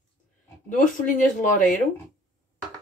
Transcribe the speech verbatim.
duas folhinhas de loureiro,